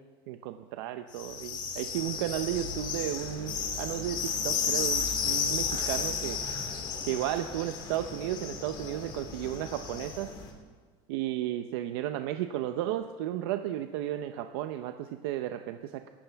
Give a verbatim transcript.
encontrar y todo. Y ahí sigo un canal de YouTube de un, ah no, de TikTok creo, un mexicano que, que igual estuvo en Estados Unidos, en Estados Unidos se consiguió una japonesa y se vinieron a México los dos, estuvieron un rato y ahorita viven en Japón y el vato sí te de repente saca